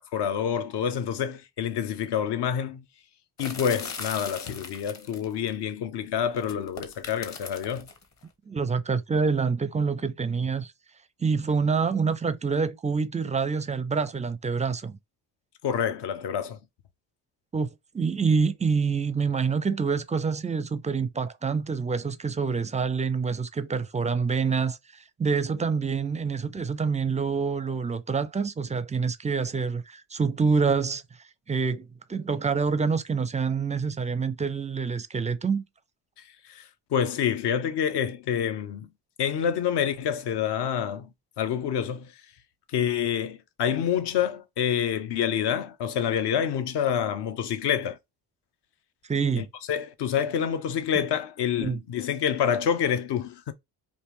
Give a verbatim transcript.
perforador, todo eso, entonces el intensificador de imagen. Y pues nada, la cirugía estuvo bien, bien complicada, pero lo logré sacar, gracias a Dios. Lo sacaste adelante con lo que tenías. Y fue una, una fractura de cúbito y radio, o sea, el brazo, el antebrazo. Correcto, el antebrazo. Uf, y, y, y me imagino que tú ves cosas eh, súper impactantes, huesos que sobresalen, huesos que perforan venas. De eso también, en eso, eso también lo, lo, lo tratas, o sea, tienes que hacer suturas, eh, tocar órganos que no sean necesariamente el, el esqueleto. Pues sí, fíjate que este, en Latinoamérica se da algo curioso, que hay mucha eh, vialidad, o sea, en la vialidad hay mucha motocicleta. Sí, Entonces, tú sabes que en la motocicleta el, mm, dicen que el parachoque eres tú.